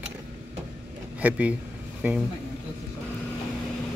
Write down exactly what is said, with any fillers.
Happy Theme.